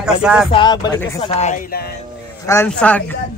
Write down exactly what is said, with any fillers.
Baligasag. Baligasag Island. Kalansag.